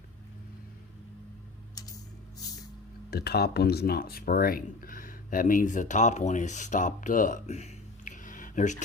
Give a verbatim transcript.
The top one's not spraying. That means the top one is stopped up. There's